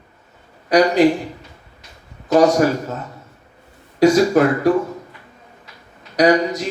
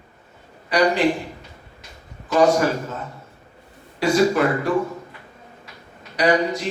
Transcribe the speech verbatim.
M E cos alpha is equal to mg